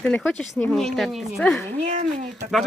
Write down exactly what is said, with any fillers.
Ти не хочеш снігом втертися? Ні, ні, ні, ні, мені так.